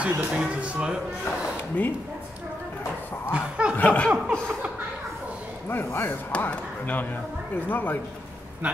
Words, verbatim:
See the beads of sweat? Me? It's hot. I'm not gonna lie, it's hot. No, yeah. It's not like